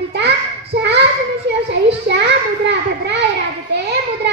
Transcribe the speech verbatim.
शाह मुद्रा भद्राय राजते मुद्रा